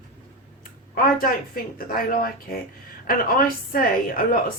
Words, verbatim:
I don't think that they like it. And I see a lot of